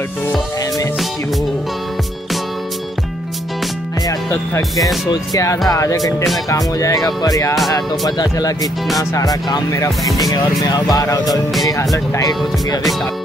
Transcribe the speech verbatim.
तो M S Q यार तो थक गए। सोच के आया था आधे घंटे में काम हो जाएगा, पर यार तो पता चला कि इतना सारा काम मेरा पेंडिंग है और मैं अब आ रहा हूँ तो मेरी हालत टाइट हो चुकी है अभी।